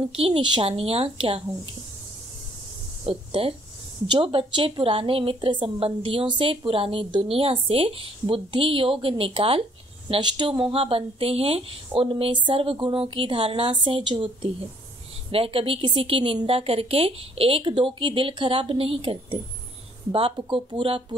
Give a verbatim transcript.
उनकी निशानियाँ क्या होंगी? उत्तर, जो बच्चे पुराने मित्र संबंधियों से, पुरानी दुनिया से बुद्धि योग निकाल नष्टो मोहा बनते हैं, उनमें सर्व गुणों की धारणा सहज होती है। वह कभी किसी की निंदा करके एक दो की दिल खराब नहीं करते। बाप को पूरा पूरा